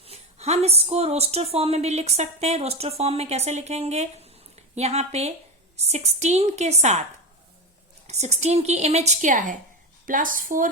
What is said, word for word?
हम इसको roster form में भी लिख सकते हैं। रोस्टर फॉर्म में कैसे लिखेंगे, यहाँ पे सिक्सटीन के साथ, सिक्सटीन की इमेज क्या है, प्लस फोर